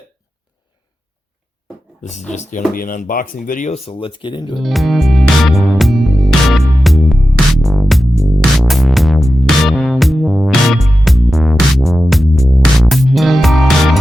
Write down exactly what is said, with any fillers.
This is just going to be an unboxing video, so let's get into it.